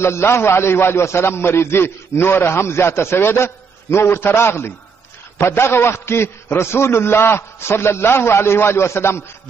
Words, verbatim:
الله علیه و آله وسلم مریضي نوره هم زیاته سوې ده نو ورته راغلی. په دغه وخت کې رسول الله صلی الله علیه و آله وسلم